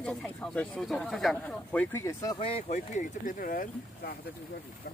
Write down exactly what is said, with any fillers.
所以苏总就想回馈给社会，回馈给这边的人，这样他在这边。